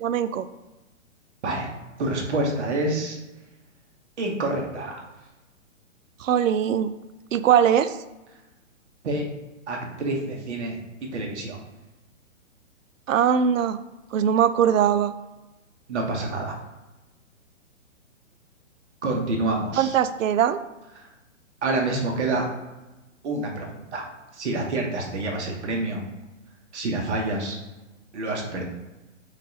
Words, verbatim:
Flamenco. Vale, tu respuesta es incorrecta. Jolín, ¿y cuál es? C, actriz de cine y televisión. Anda, pues no me acordaba. No pasa nada. Continuamos. ¿Cuántas quedan? Ahora mismo queda una pregunta. Si la aciertas te llevas el premio. Si la fallas, lo has perdido.